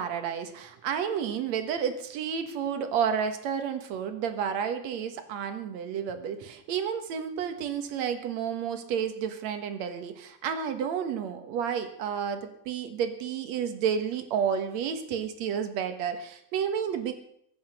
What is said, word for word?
paradise. I mean, whether it's street food or restaurant food, the variety is unbelievable. Even simple things like momos taste different in Delhi, and I don't know why. Uh, the p- the tea is Delhi always tastier better. Maybe in the big